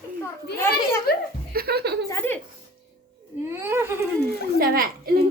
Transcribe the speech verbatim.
Sao vậy?